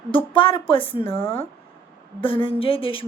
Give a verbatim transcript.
दुपारपासनं Dhananjay Deshmukh